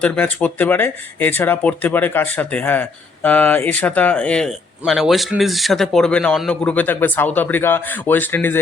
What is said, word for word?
match পড়তে পারে, এছাড়া পড়তে পারে কার সাথে, হ্যাঁ এর সাথে মানে ওয়েস্ট ইন্ডিজের সাথে পড়বে না, অন্য গ্রুপে থাকবে সাউথ আফ্রিকা, ওয়েস্ট ইন্ডিজ